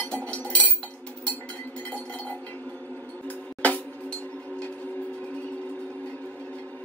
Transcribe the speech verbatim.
(no speech)